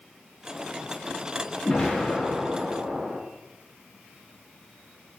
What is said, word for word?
(no speech)